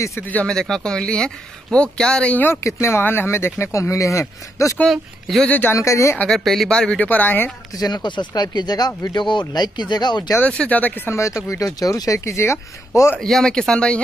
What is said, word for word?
स्थिति जो हमें देखने को मिली है वो क्या रही है और कितने वाहन हमें देखने को मिले हैं। दोस्तों जो जो जानकारी है, अगर पहली बार वीडियो पर आए हैं तो चैनल को सब्सक्राइब कीजिएगा, वीडियो को लाइक कीजिएगा और ज्यादा से ज्यादा किसान भाई तक वीडियो जरूर शेयर कीजिएगा। और ये हमें किसान भाई हैं